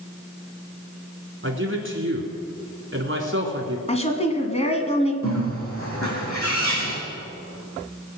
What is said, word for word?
I give it to you, and myself I give. I shall think her very ill.